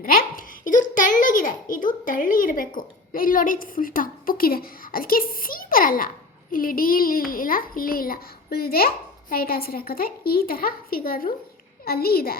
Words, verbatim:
ಅಂದರೆ ಇದು ತೆಳ್ಳಗಿದೆ, ಇದು ತೆಳ್ಳಗಿರಬೇಕು. ಇಲ್ಲಿ ನೋಡಿ ಫುಲ್ ದಪ್ಪಕ್ಕಿದೆ, ಅದಕ್ಕೆ ಸಿ ಬರಲ್ಲ. ಇಲ್ಲಿ ಡಿ ಇಲ್ಲಿ ಇಲ್ಲ, ಇಲ್ಲಿ ಇಲ್ಲ, ಇದೆ ಲೈಟ್ ಹಸಿರು ಹಾಕಿದ್ರೆ ಈ ಥರ ಫಿಗರು ಅಲ್ಲಿ ಇದೆ.